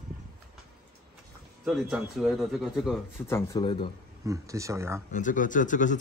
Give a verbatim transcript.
这里长出来的这个这个是长出来的，嗯，这小芽，嗯，这个这这个是。